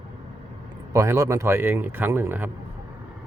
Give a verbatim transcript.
ปล่อยให้รถมันถอยเองอีกครั้งหนึ่งนะครับ